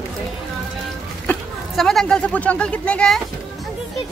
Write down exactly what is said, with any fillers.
समझ अंकल से पूछो, अंकल कितने का है?